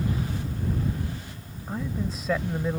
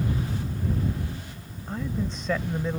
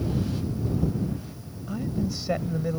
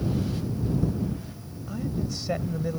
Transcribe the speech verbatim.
I've been set in the middle